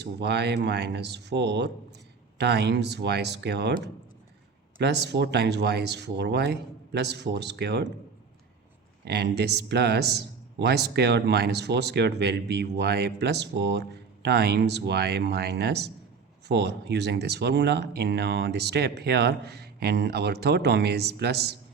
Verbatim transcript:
y minus four times y squared plus four times y is four y plus four squared, and this plus y squared minus four squared will be y plus four times y minus four using this formula in uh, this step here. And our third term is plus